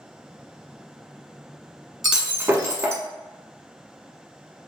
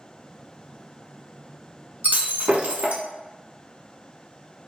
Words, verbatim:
(no speech)